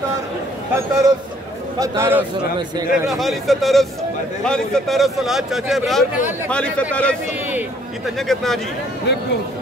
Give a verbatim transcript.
सतारह सौ खाली सतारह खाली सतारह सौ लाख चाचा इब्रार खाली सतारह सौ इतना कितना जी